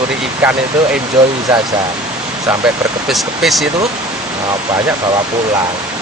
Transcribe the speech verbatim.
Ikan itu enjoy saja, sampai berkepis-kepis itu nah, banyak bawa pulang.